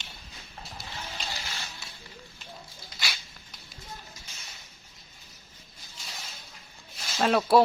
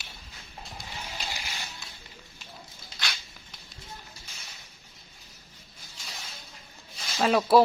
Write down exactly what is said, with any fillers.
มาโลโก้